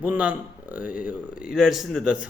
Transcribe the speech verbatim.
Bundan e, ilerisinde de